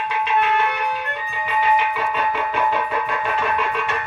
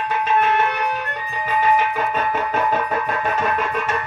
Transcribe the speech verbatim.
(no speech)